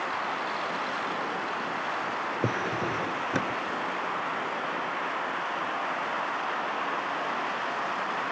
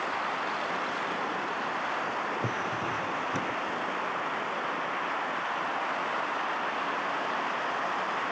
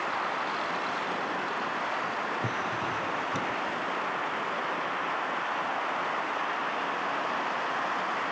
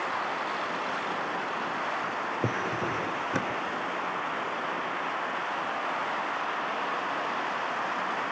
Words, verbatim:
(no speech)